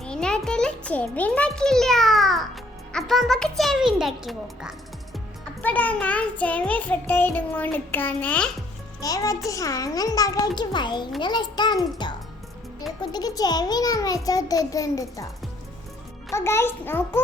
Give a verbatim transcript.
മെയിനായിട്ടുള്ള ചെവി ഉണ്ടാക്കില്ല. അപ്പം നമുക്ക് ചെവി ഉണ്ടാക്കി നോക്കാം. അപ്പടാ ഞാൻ ചെവി ഫിറ്റ് ചെയ്തുകൊണ്ടിരിക്കാനേ. വെച്ച് സാധനം ഉണ്ടാക്കാൻ എനിക്ക് ഭയങ്കര ഇഷ്ടമാണ് കേട്ടോ. കുട്ടിക്ക് ചെവി ഞാൻ വെച്ചോട്ടിട്ടുണ്ട് കേട്ടോ. അപ്പൊ ഗൈസ് നോക്കൂ.